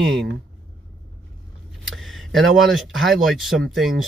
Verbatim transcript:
And I want to highlight some things